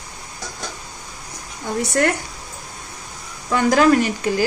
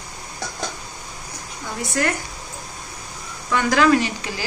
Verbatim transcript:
अब इसे पंद्रह मिनट के लिए